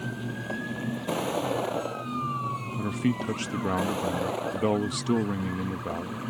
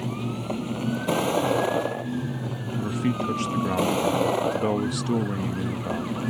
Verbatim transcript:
Her feet touched the ground again. The bell was still ringing in the valley.